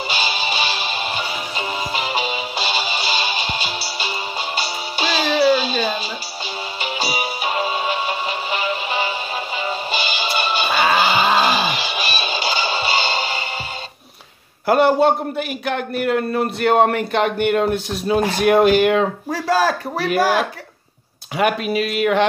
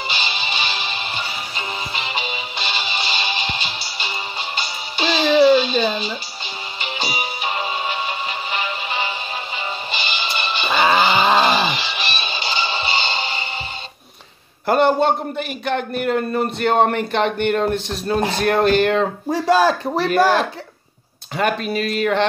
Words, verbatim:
Again. Ah. Hello, welcome to Incognito Nunzio. I'm Incognito, and this is Nunzio here. We're back. We're yeah. back. Happy New Year.